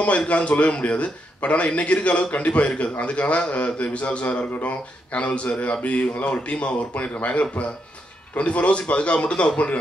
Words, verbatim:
இருக்கான்னு சொல்லவே முடியாது. பட் ஆனால் இன்னைக்கு இருக்க அளவுக்கு கண்டிப்பாக இருக்காது. அதுக்காக விஷால் சார் இருக்கட்டும், ஹேனவல் சார், அபி இவங்கெல்லாம் ஒரு டீமாக ஒர்க் பண்ணிட்டு பயங்கர இப்போ டுவெண்ட்டி ஃபோர் ஹவர்ஸ் இப்போ அதுக்காக மட்டும் தான் ஒர்க் பண்ணிருக்காங்க.